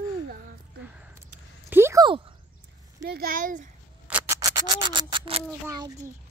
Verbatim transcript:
ठीक हो? गाइस